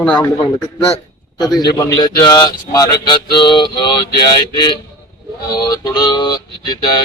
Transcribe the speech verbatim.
आमल्या बंगल्यात कधी बंगल्याच्या स्मारकाचं जे आहे ते थोडं जे त्या